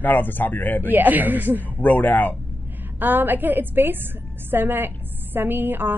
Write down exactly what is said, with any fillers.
Not off the top of your head, but yeah. You kind of just wrote out. Um, I can, it's based semi, semi off